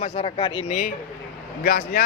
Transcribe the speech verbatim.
Masyarakat ini gasnya